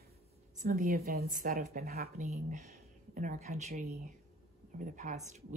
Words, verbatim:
some of the events that have been happening in our country over the past